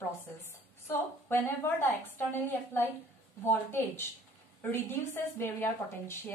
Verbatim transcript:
process. So whenever the externally applied voltage reduces barrier potential,